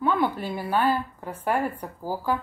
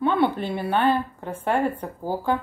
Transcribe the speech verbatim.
Мама племенная, красавица Кока.